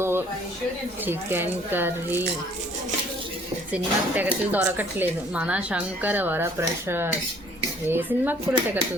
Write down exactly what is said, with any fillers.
Chicken curry సినిమాకి టికెట్లు దొరకట్లేదు. మన శంకర వరప్రసాద్ ఏ సినిమాకి కూడా టికెట్లు